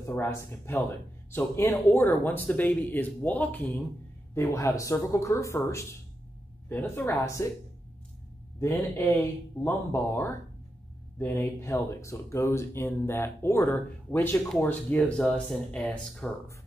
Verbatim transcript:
thoracic and pelvic. So in order, once the baby is walking, they will have a cervical curve first, then a thoracic, then a lumbar, then a pelvic. So it goes in that order, which of course gives us an S curve.